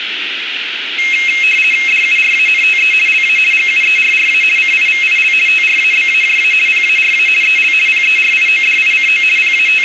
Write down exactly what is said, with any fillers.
(no speech)